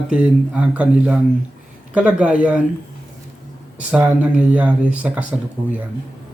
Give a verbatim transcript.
natin ang kanilang kalagayan sa nangyayari sa kasalukuyan.